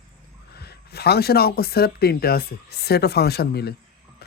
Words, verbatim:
ফাংশনে অঙ্ক সেট তিনটে আছে, সেট ও ফাংশন মিলে।